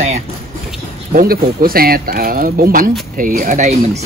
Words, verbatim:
xe. Bốn cái phụ của xe ở bốn bánh thì ở đây mình